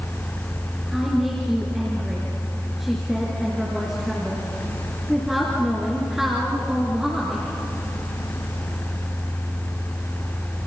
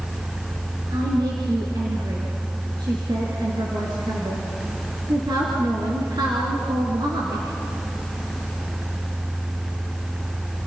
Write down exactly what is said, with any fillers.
I make you angry, she said, and her voice trembled, without knowing how or why.